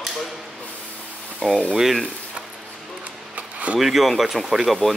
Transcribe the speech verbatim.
어, 오일 오일 교환과 좀 거리가 먼